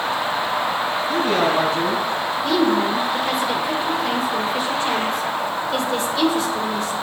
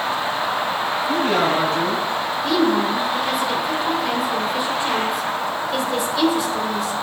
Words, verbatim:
Meanwhile, because of the quickly plays for official channels, is this interesting